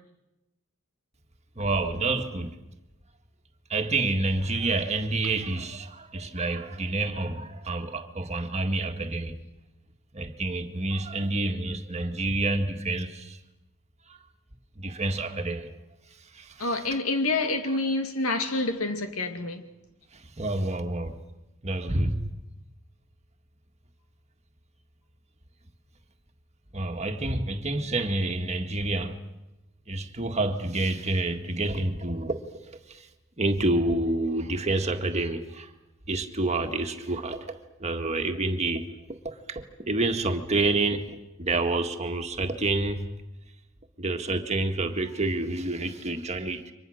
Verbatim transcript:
Wow, that's good. I think in Nigeria, N D A is is like the name of of, of an army academy. I think it means N D A means Nigerian Defense Defense Academy. Uh, in India, it means National Defense Academy. Wow, wow, wow. That's good. Wow, I think I think same here in Nigeria. It's too hard to get uh, to get into into defense academy. It's too hard. It's too hard. That's why even the even some training there was some certain the certain subject you you need to join it.